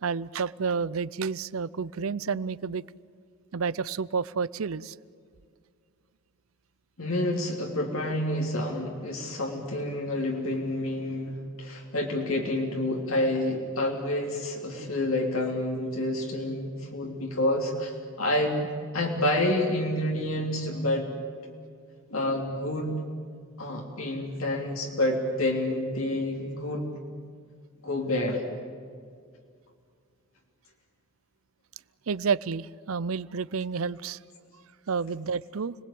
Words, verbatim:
I'll chop uh, veggies, uh, cook grains, and make a big a batch of soup of uh, chilies. Meals uh, preparing is um is something I've been meaning uh, to get into. I always feel like I'm wasting food because I I buy ingredients but uh, good uh, intents, but then the good go bad. Exactly. Uh, meal prepping helps uh, with that too.